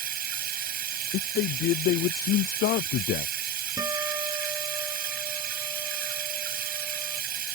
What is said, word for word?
If they did, they would soon starve to death.